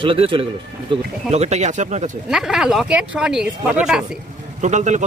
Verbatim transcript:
চলে দিয়ে চলে গেল। লকেটটা কি আছে আপনার কাছে? না না, লকেট সহ নিয়ে গেছে, ফটোটা আছে টোটাল। তাহলে